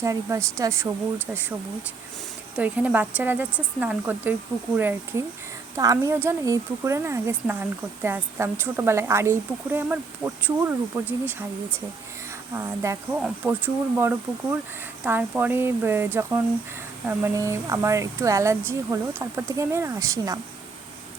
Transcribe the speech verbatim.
চারিপাশটা সবুজ আর সবুজ। তো এখানে বাচ্চারা যাচ্ছে স্নান করতে ওই পুকুরে আর কি। তো আমিও জানো এই পুকুরে না আগে স্নান করতে আসতাম ছোটোবেলায়, আর এই পুকুরে আমার প্রচুর রূপোর জিনিস হারিয়েছে। দেখো প্রচুর বড় পুকুর। তারপরে যখন মানে আমার একটু অ্যালার্জি হলো তারপর থেকে আমি আর আসি না।